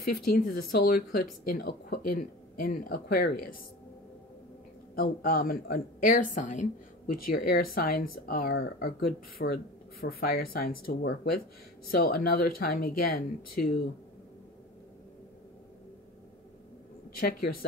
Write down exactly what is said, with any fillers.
fifteenth is a solar eclipse in in in Aquarius, a, um, an, an air sign, which your air signs are are good for for fire signs to work with. So another time again to check yourself.